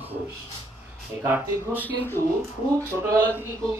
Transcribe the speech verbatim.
ঘোষ। এই কার্তিক ঘোষ কিন্তু খুব ছোটবেলা থেকে কবি